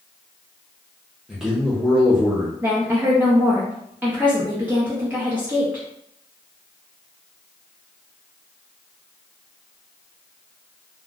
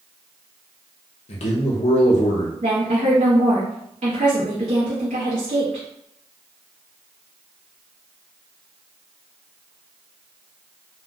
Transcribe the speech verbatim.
Again the whirl of words. Then I heard no more, and presently began to think I had escaped.